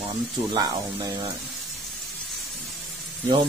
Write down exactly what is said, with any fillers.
món chuột lạo hôm nay mà nhôm